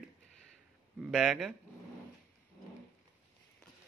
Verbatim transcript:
bag